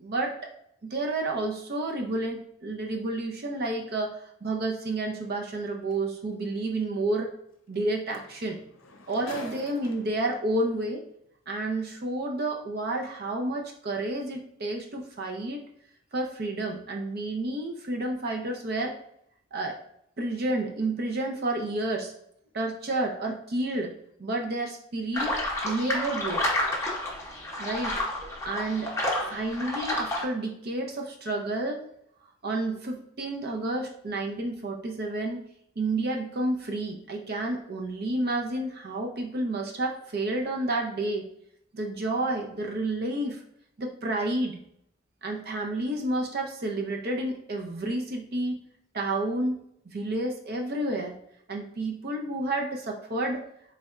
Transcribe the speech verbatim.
But there were also revolut- revolution like uh, Bhagat Singh and Subhash Chandra Bose who believe in more direct action. All of them in their own way and showed the world how much courage it takes to fight for freedom. And many freedom fighters were uh, imprisoned, imprisoned for years, tortured or killed, but their spirit never broke, right? And finally, after decades of struggle, on fifteenth August nineteen forty-seven, India became free. I can only imagine how people must have felt on that day. The joy, the relief, the pride, and families must have celebrated in every city, town, village, everywhere. And people who had suffered